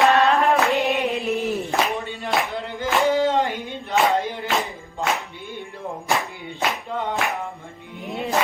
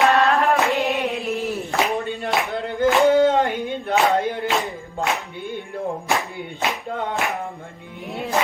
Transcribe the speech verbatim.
હવેલી છોડીને સર્વે અહીં જાય રે બાંધી લો મુરી સીતારામની